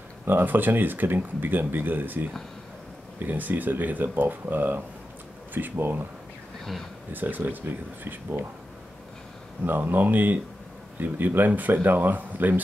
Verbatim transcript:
No, unfortunately, it's getting bigger and bigger, you see. You can see it's as big as a ball, uh, fish ball. No? Mm. It's also as big as a fish ball. Now, normally, you, you lay them flat down, huh? lay them